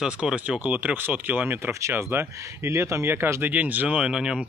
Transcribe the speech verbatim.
со скоростью около трёхсот километров в час, да, и летом я каждый день с женой на нем